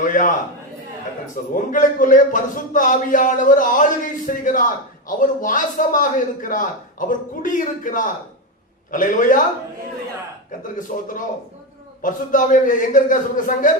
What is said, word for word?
உங்களுக்குள்ளே பரிசுத்த ஆவியானவர் ஆளுகை செய்கிறார், அவர் வாசமாக இருக்கிறார், அவர் குடியிருக்கிறார். அல்லேலூயா, கர்த்தருக்கு ஸ்தோத்திரம். பரிசுத்த ஆவியானவர் எங்க இருக்கா சொல்லுங்க சங்கர்?